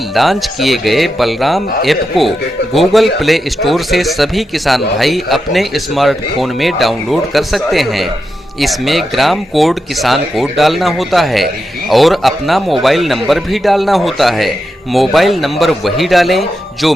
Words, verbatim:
Launch किए गए Balram app को गूगल प्ले स्टोर से सभी किसान भाई अपने स्मार्टफोन में डाउनलोड कर सकते हैं। इसमें ग्राम कोड किसान कोड डालना होता है और अपना मोबाइल नंबर भी डालना होता है। मोबाइल नंबर वही डालें जो